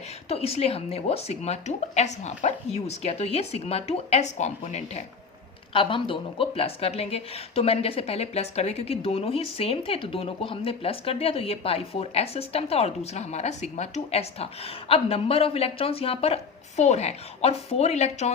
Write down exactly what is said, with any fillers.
तो इसलिए हमने वो सिग्मा टू एस वहाँ पर यूज़ किया। तो ये सिग्मा टू एस कॉम्पोनेंट है। अब हम दोनों को प्लस कर लेंगे। तो मैंने जैसे पहले प्लस कर दिया क्योंकि दोनों ही सेम थे तो दोनों को हमने प्लस कर दिया। तो ये पाई फोर एस सिस्टम था और दूसरा हमारा सिग्मा टू एस था। अब नंबर ऑफ इलेक्ट्रॉन्स यहाँ पर फोर है और फोर इलेक्ट्रॉन